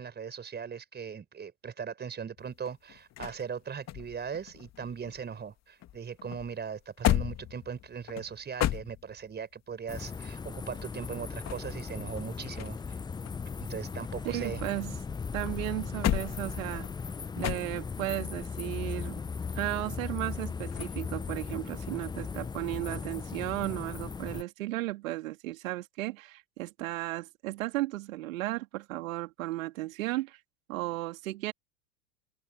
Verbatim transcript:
las redes sociales, que eh, prestara atención de pronto a hacer otras actividades, y también se enojó. Le dije como, mira, está pasando mucho tiempo en, en redes sociales, me parecería que podrías ocupar tu tiempo en otras cosas, y se enojó muchísimo. Entonces tampoco sí, sé... pues también sobre eso, o sea, le puedes decir, ah, o ser más específico, por ejemplo, si no te está poniendo atención o algo por el estilo, le puedes decir, ¿sabes qué? Estás, estás en tu celular, por favor, ponme atención, o si quieres